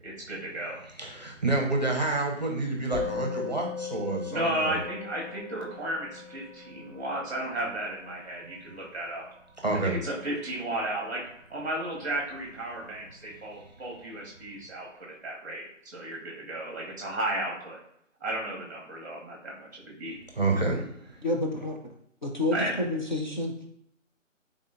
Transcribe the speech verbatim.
it's good to go. Now, would the high output need to be like one hundred watts or something? No, I think I think the requirement's fifteen watts. I don't have that in my head. You could look that up. Okay. I think it's a fifteen watt out. Like on my little Jackery power banks, they both both U S Bs output at that rate, so you're good to go. Like it's a high output. I don't know the number though. I'm not that much of a geek. Okay. Yeah, but uh, but to all this conversation,